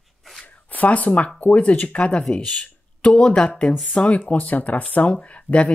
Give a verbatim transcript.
Faça uma coisa de cada vez. Toda atenção e concentração devem